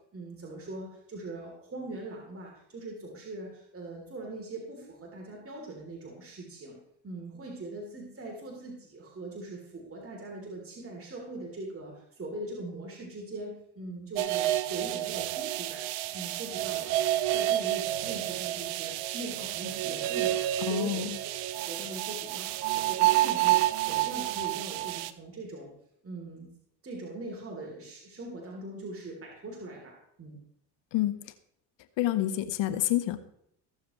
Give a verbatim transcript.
嗯，怎么说，就是荒原狼吧，就是总是呃做了那些不符合大家标准的那种事情，嗯，会觉得自在做自己和就是符合大家的这个期待、社会的这个所谓的这个模式之间，嗯，就是有一种这个冲突感，嗯，不知道在这里面认识到就是内耗很严重的，所以我哦，觉得就比较好的这个契机，怎么样可以让我就是从这种嗯这种内耗的生生活当中就是摆脱出来吧，嗯。嗯，非常理解你现在的心情。